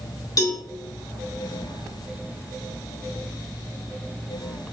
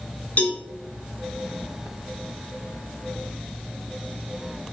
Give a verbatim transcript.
(no speech)